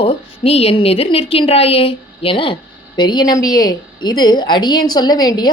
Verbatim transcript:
நீ என் எதிர் நிற்கின்றாயே என, பெரிய நம்பியே, இது அடியேன் சொல்ல வேண்டிய